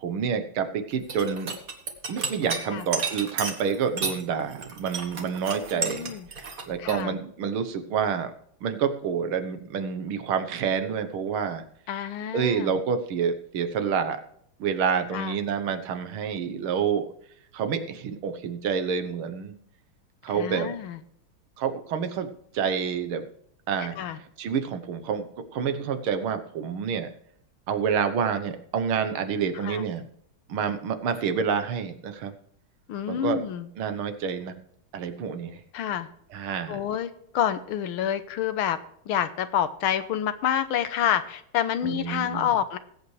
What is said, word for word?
ผมเนี่ยกลับไปคิดจนไม่ไม่อยากทำต่อคือทำไปก็โดนด่ามันมันน้อยใจอืมแล้วก็ค่ะมันมันรู้สึกว่ามันก็โกรธแล้วมันมีความแค้นด้วยเพราะว่าอเฮ้ยาเราก็เสียเสียสละเวลาตรงค่ะนี้นะมาทำให้แล้วเขาไม่เห็นอกเห็นใจเลยเหมือนเขาอาแบบเขาเขาไม่เข้าใจแบบอ่าค่ะชีวิตของผมเขาเขาเขาไม่เข้าใจว่าผมเนี่ยเอาเวลาว่างเนี่ยเอางานอดิเรกตรงนี้เนี่ยค่ะมามามาเสียเวลาให้นะครับอืมันก็ม น่าน้อยใจนะอะไรพวกนี้ค่ะอาโอ้ยก่อนอื่นเลยคือแบบอยากจะปลอบใจคุณมากๆเลยค่ะแต่มันอืมีทางออกมนะ